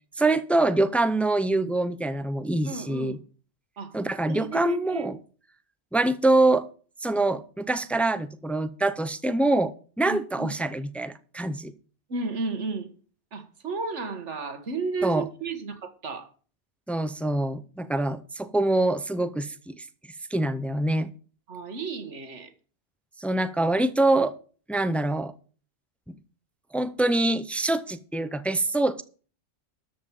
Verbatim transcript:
それと旅館の融合みたいなのもいいうんうん。し、あ、そう、だから旅館へえ。も割とその昔からあるところだとしても、なうん。んかおしゃれみたいな感じ。うんうんうん。あ、そうなんだ。全然そのそう。イメージなかった。そうそう。だからそこもすごく好きす好きなんだよね。あ、いいね。そう、なんか割と、なんだろう、ほんとに避暑地っていうか別荘地